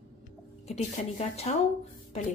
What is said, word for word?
እንግዲህ ከኔ ጋር ቻው።